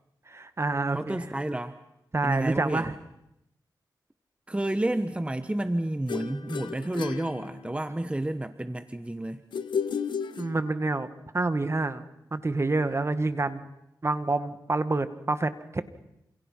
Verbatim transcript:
อ่าโอเค Counter Strike เหรอใช่เป็นยังไงบ้างพี่รู้จักปะเคยเล่นสมัยที่มันมีเหมือนโหมด Battle Royale อ่ะแต่ว่าไม่เคยเล่นแบบเป็นแมตช์จริงๆเลยมันเป็นแนว ห้า วี ห้า มัลติเพลเยอร์แล้วก็ยิงกันวางบอมปาระเบิดปาแฟต